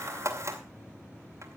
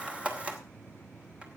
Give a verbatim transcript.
(no speech)